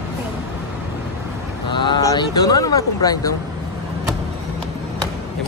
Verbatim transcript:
Ah, então não, não vai comprar então.